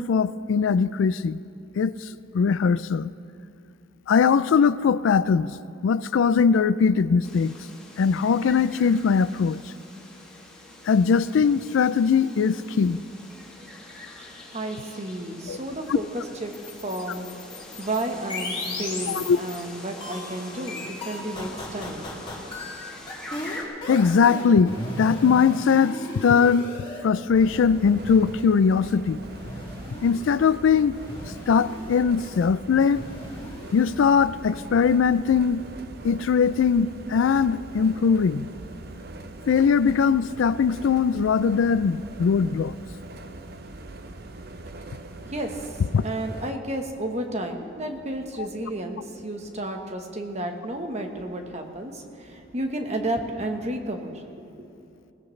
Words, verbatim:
of inadequacy, it's rehearsal. I also look for patterns. What's causing the repeated mistakes? And how can I change my approach? Adjusting strategy is key. I see. So the focus shift from why I'm failing and what I can do differently next time. Exactly. That mindset turns frustration into curiosity. Instead of being stuck in self blame, you start experimenting, iterating, and improving. Failure becomes stepping stones rather than roadblocks. Yes, and I guess over time that builds resilience. You start trusting that no matter what happens, you can adapt and recover.